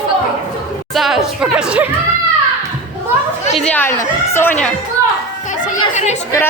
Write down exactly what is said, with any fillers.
Саш, покажи. Ідеально. Соня. Красиво.